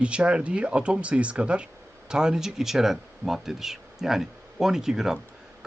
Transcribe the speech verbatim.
içerdiği atom sayısı kadar tanecik içeren maddedir. Yani on iki gram